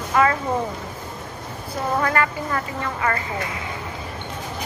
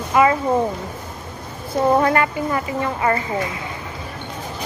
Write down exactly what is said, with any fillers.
Our home. So, hanapin natin yung our home.